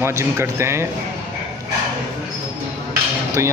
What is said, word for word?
वहाँ जिम करते हैं। तो